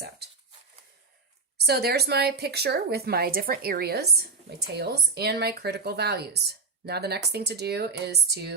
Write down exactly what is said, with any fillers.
that. So there's my picture with my different areas, my tails, and my critical values. Now the next thing to do is to